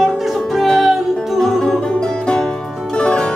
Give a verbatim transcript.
(no speech)